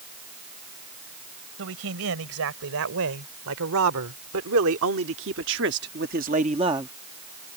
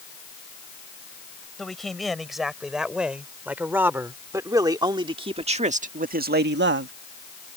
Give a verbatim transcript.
So he came in exactly that way, like a robber, but really only to keep a tryst with his lady love.